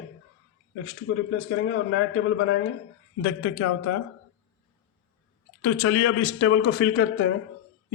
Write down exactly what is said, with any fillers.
X to को replace करेंगे और नया टेबल बनाएंगे, देखते क्या होता है। तो चलिए अब इस टेबल को फिल करते हैं।